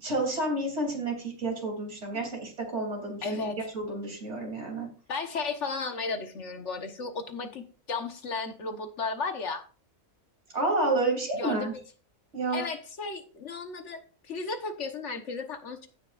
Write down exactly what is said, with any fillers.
çalışan bir insan için net ihtiyaç olduğunu düşünüyorum. Gerçekten istek olmadığını düşünüyorum. Evet. İhtiyaç olduğunu düşünüyorum yani. Ben şey falan almayı da düşünüyorum bu arada. Şu otomatik cam silen robotlar var ya. Allah Allah, öyle bir şey mi? Gördüm hiç. Ya. Evet şey ne onun adı? Prize takıyorsun, yani prize takmanız çok